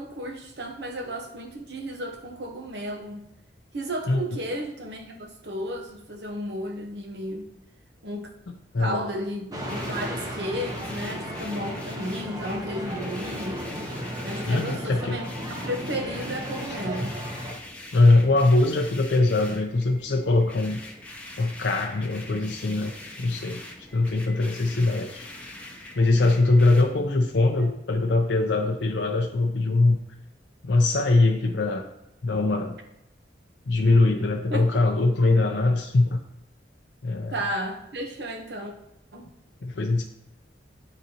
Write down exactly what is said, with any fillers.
não curte tanto, mas eu gosto muito de risoto com cogumelo. Risoto com Hum, queijo também é gostoso, fazer um molho ali meio, um caldo é. ali com vários queijos, né? Tipo um molho, então um queijo moído. Acho que é gostoso também. Minha preferida é cogumelo. É, o arroz já fica pesado, né? Então você não precisa colocar um, uma carne, uma coisa assim, né? Não sei. Acho que não tem tanta necessidade. Mas esse assunto me deu até um pouco de fome. Eu falei que eu tava pesado da feijoada. Acho que eu vou pedir um, um açaí aqui pra dar uma diminuída, né? Porque tá um calor também danado. É, Tá, fechou então. depois a gente